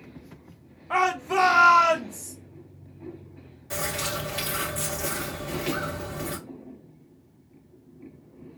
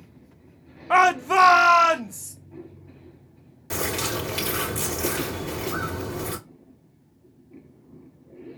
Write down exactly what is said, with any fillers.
Advance!